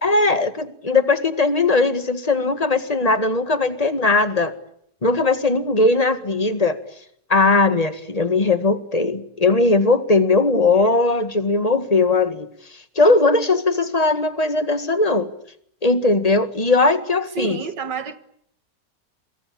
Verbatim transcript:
É, depois que terminou, ele disse: você nunca vai ser nada, nunca vai ter nada, nunca vai ser ninguém na vida. Ah, minha filha, eu me revoltei. Eu me revoltei, meu ódio me moveu ali. Que eu não vou deixar as pessoas falarem uma coisa dessa, não. Entendeu? E olha o que eu Sim, fiz. tá mais do